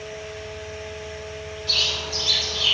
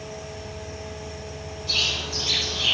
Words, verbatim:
(no speech)